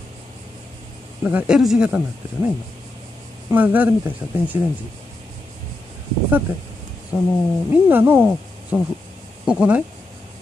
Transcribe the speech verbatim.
だから L 字型になってるよね、今。まあ、ガードみたいでしょ、電子レンジ。だって、その、みんなの、その、行い